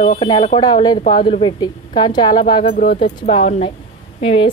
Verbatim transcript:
ఒక నెల కూడా అవ్వలేదు పాదులు పెట్టి, కానీ చాలా బాగా గ్రోత్ వచ్చి బాగున్నాయి. మేము